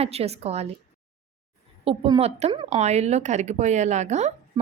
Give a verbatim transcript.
Add చేసుకోవాలి. ఉప్పు మొత్తం ఆయిల్‌లో కరిగిపోయేలాగా